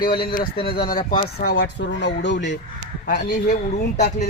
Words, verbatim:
वाल्यांनी रस्त्याने जाणाऱ्या पाच सहा वाट्सवरून उडवले आणि हे उडवून टाकलेले